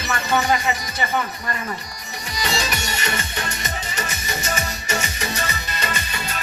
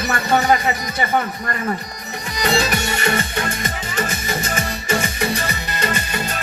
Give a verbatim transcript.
Matman vakati Jahon, Marama.